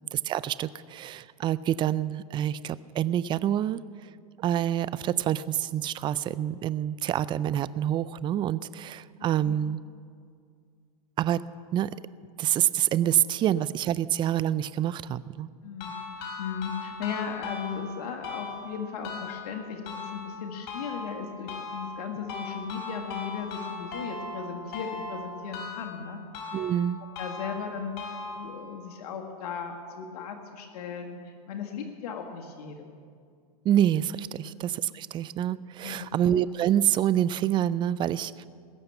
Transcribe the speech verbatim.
Das Theaterstück, äh, geht dann, äh, ich glaube, Ende Januar, äh, auf der zweiundfünfzigsten Straße im im Theater in Manhattan hoch, ne? Und, ähm aber, ne, das ist das Investieren, was ich halt jetzt jahrelang nicht gemacht habe, ne? Mhm, mhm. Na ja, also, ist, äh, auf jeden Fall auch verständlich, dass es 'n bisschen schwieriger ist durch dieses ganze Social Media, wo jeder sich sowieso jetzt präsentiert und präsentieren kann, ne? Mhm. Und da selber dann so äh, sich auch da so darzustellen. Ich meine, das liegt ja auch nicht jedem. Ne, ist richtig. Das ist richtig, ne? Mhm. Aber mir brennt's so in den Fingern, ne, weil ich